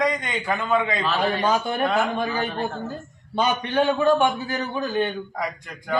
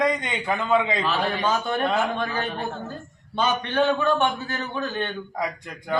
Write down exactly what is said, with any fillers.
కనుమరుగైపోతుంది, మాతోనే కనుమరుగైపోతుంది. మా పిల్లలు కూడా బతుకు తెరుగు కూడా లేదు.